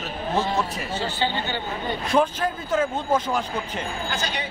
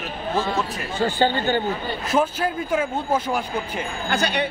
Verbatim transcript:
করছে, সর্ষের ভিতরে ভূত বসবাস করছে। আচ্ছা